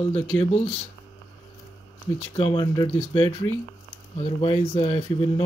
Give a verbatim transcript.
all the cables which come under this battery. Otherwise, uh, if you will